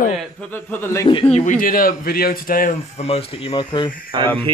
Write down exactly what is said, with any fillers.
Yeah, put the put the link. In. We did a video today for mostly emo crew. Um,